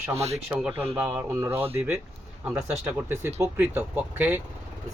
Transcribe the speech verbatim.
সামাজিক সংগঠন বা অন্যরাও দিবে। আমরা চেষ্টা করতেছি প্রকৃত পক্ষে